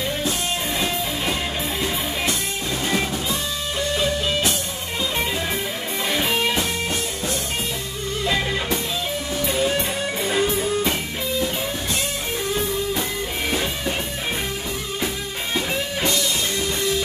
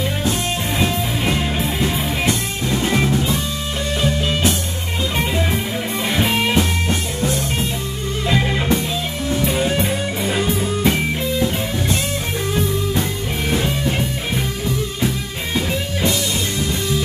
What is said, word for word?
(no speech)